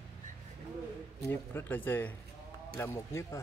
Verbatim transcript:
Nhíp rất là dày, là một nhíp thôi.